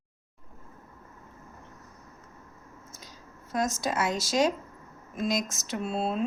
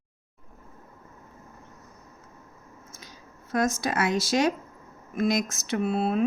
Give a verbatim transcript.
First eye shape, next moon,